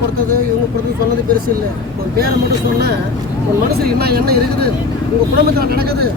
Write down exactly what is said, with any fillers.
பொறுத்தது இவங்க பொறுத்தது சொன்னது பெருசு இல்லை. ஒரு பேரை மட்டும் சொன்னால் உன் மனசு என்ன என்ன இருக்குது, உங்கள் குடும்பத்தில் நடக்குது